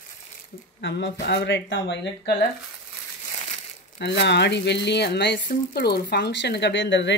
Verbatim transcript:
நம்ம ஃபேவரட் தான் violet colour. நல்லா ஆடி வெள்ளி அந்த மாதிரி சிம்பிள் ஒரு ஃபங்க்ஷனுக்கு அப்படியே அந்த ரெட்